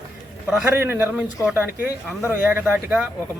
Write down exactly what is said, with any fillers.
ప్రహరీని నిర్మించుకోవడానికి అందరూ ఏకదాటిగా ఒక